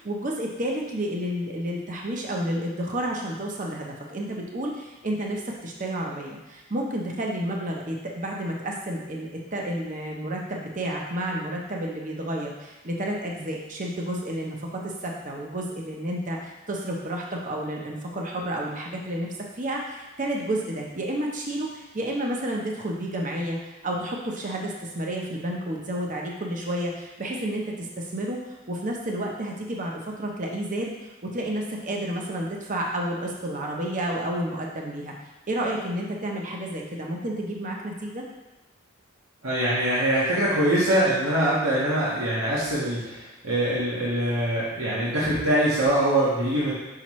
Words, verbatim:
والجزء الثالث للتحويش او للادخار عشان توصل لهدفك. انت بتقول انت نفسك تشتري عربيه، ممكن تخلي المبلغ بعد ما تقسم المرتب بتاعك مع المرتب اللي بيتغير لثلاث اجزاء، شلت جزء للنفقات الثابته وجزء لان انت تصرف براحتك او للانفاق الحر او الحاجات اللي نفسك فيها، ثالث جزء ده يا اما تشيله يا اما مثلا تدخل بيه جمعيه او تحطه في شهاده استثماريه في البنك وتزود عليه كل شويه بحيث ان انت تستثمره، وفي نفس الوقت هتيجي بعد فتره تلاقيه زاد وتلاقي نفسك قادر مثلا تدفع اول قسط العربيه او اول مقدم ليها. ايه رايك ان انت تعمل حاجه زي كده؟ ممكن تجيب معاك نتيجه؟ اه يعني هي فكره كويسه ان انا ابدا ان انا يعني اقسم ال ال يعني الدخل بتاعي سواء هو بيجي من